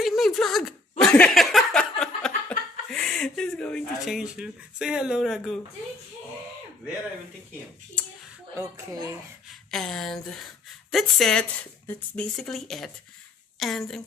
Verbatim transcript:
In my vlog! He's going to change you. Say hello, Raghu. Take him. Where I will take him. Okay. And that's it. That's basically it. And I'm